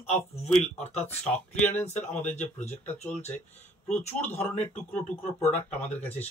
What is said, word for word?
of wheel অর্থাৎ stock ক্লিয়ারেন্সের আমাদের যে প্রজেক্টটা চলছে, প্রচুর ধরনের টুকরো টুকরো প্রোডাক্ট আমাদের কাছে